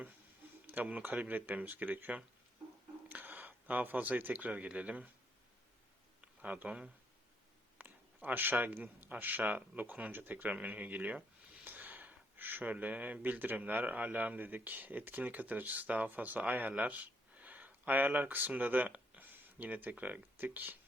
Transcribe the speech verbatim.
Yani bunu kalibre etmemiz gerekiyor. Daha fazlayı tekrar gelelim. Pardon. Aşağı aşağı dokununca tekrar menüye geliyor. Şöyle bildirimler, alarm dedik. Etkinlik hatırlatıcısı, daha fazla ayarlar. Ayarlar kısmında da yine tekrar gittik.